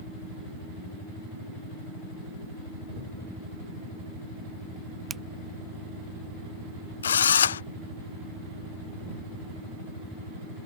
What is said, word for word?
(no speech)